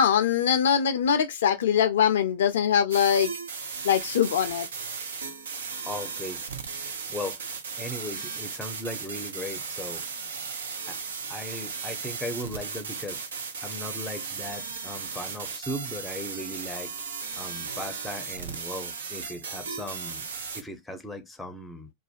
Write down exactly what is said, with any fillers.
No, no, no, not exactly like ramen. It doesn't have like like soup on it. Okay. Well, anyways, it, it sounds like really great. So I I think I would like that because I'm not like that um, fan of soup, but I really like um, pasta. And well, if it has some, if it has like some